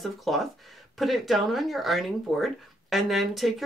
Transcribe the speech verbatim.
of cloth, put it down on your ironing board, and then take your